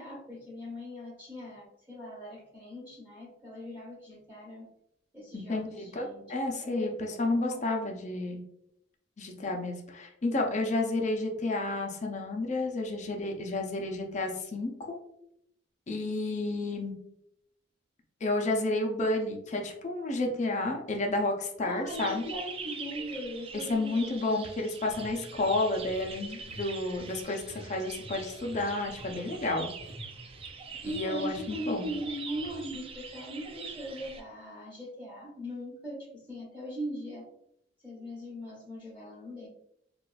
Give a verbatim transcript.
Ah, porque minha mãe, ela tinha, sei lá, ela era crente na época, ela jurava que G T A era esses jogos Entendi. Então, de, de é, sei, o correr, pessoal não correr. gostava de G T A mesmo. Então, eu já zerei G T A San Andreas, eu já zerei, já zerei G T A cinco e eu já zerei o Bully, que é tipo um G T A, ele é da Rockstar, Ah, eu sabe? quero muito, eu Esse é queria muito bom, porque eles passam na escola, daí além do- das coisas que você faz, você pode estudar, tipo, é bem legal. E Então, eu eu acho muito queria bom. muito, porque eu nunca deixei de jogar G T A, nunca, tipo assim, até hoje em dia, se as minhas irmãs vão jogar, ela não deixa.